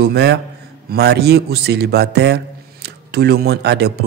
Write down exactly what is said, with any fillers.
Chômeurs, mariés ou célibataires, tout le monde a des problèmes.